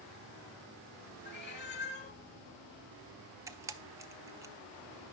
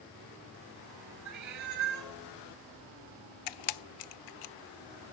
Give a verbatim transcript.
(no speech)